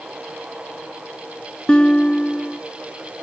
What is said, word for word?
(no speech)